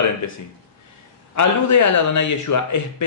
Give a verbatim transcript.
Paréntesis. Alude al Adonai Yeshua.